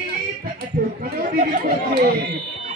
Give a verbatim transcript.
Aduh, kalau bibit